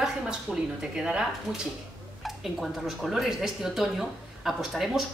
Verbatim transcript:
El traje masculino te quedará muy chic. En cuanto a los colores de este otoño, apostaremos